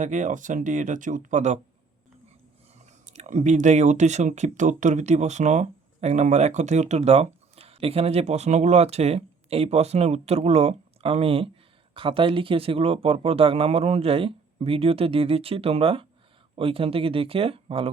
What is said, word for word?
থাকে option D এটা হচ্ছে উৎপাদক। বি দেখে অতি সংক্ষিপ্ত উত্তরভিত্তিক প্রশ্ন এক নম্বর এক কথায় উত্তর দাও। এখানে যে প্রশ্নগুলো আছে এই প্রশ্নের উত্তরগুলো আমি খাতায় লিখে সেগুলো পরপর দাগ নাম্বার অনুযায়ী ভিডিওতে দিয়ে দিচ্ছি, তোমরা ওইখান থেকে দেখে ভালো